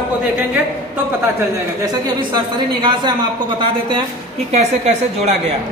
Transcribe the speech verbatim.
को देखेंगे तो पता चल जाएगा। जैसे कि अभी सरसरी निगाह से हम आपको बता देते हैं कि कैसे कैसे जोड़ा गया।